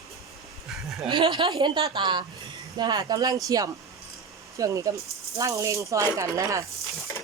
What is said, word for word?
เห็นตาตานะคะกำลังเชื่อมช่วงนี้กำลังเล็งซอยกันนะคะ